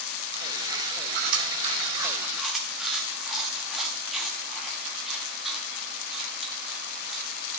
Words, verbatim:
(no speech)